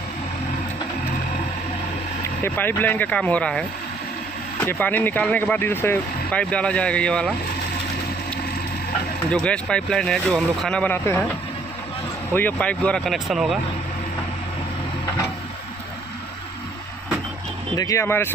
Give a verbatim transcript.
ये पाइपलाइन का काम हो रहा है। ये पानी निकालने के बाद इधर से पाइप डाला जाएगा, ये वाला जो गैस पाइपलाइन है जो हम लोग खाना बनाते हैं वही अब पाइप द्वारा कनेक्शन होगा। देखिए हमारे